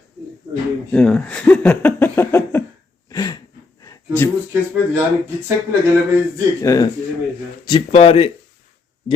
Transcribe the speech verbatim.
Öyleymiş. Gözümüz kesmedi yani gitsek bile gelemeyiz diye. Evet. Gelemeyiz ya. Cipvari